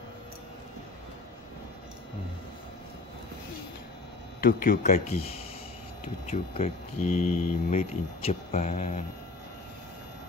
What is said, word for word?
Tujuh kaki, tujuh kaki made in Japan.